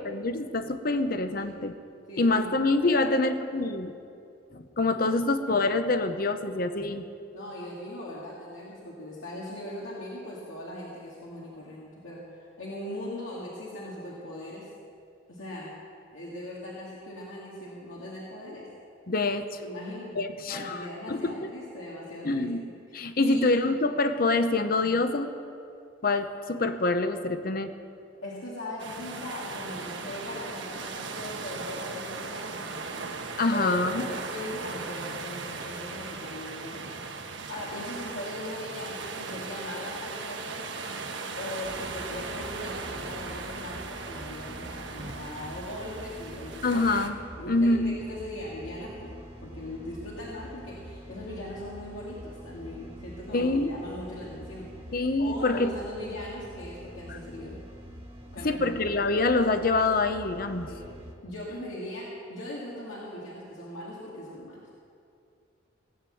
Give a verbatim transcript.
Avengers está súper interesante. Y más también si va a tener como, como todos estos poderes de los dioses y así. No, y el hijo, ¿verdad? De Netflix, porque está en ese universo también y pues toda la gente que es común y corriente. Pero en un mundo donde existan los superpoderes, o sea, es de verdad casi que una maldición no tener poderes. De hecho, de Imagínate. O hecho. sea, sería demasiado triste, demasiado triste. Y si tuviera un superpoder siendo diosa, ¿cuál superpoder le gustaría tener? Es que, ¿sabes qué pasa? Bueno, yo creo que la gente sí quiere poder hacer muchas cosas, pero Ajá. yo pienso que poder hacer muchas cosas al final no es suficiente. Ahora, yo si fuera inteligente, sería más inteligente, eh, tendría que lidiar con personas como, como hombres y cosas Ajá. así. Ujú. Imagínate que usted sería villana, porque disfrutan más, porque esos villanos son muy bonitos también. Siento como que Sí, llaman mucho la atención. sí, O me gustan porque, los villanos que es lo que han sufrido. sí, Cuéntame. porque la vida los ha llevado ahí, digamos. Sí, yo preferiría, yo disfruto más los villanos que son malos porque son malos.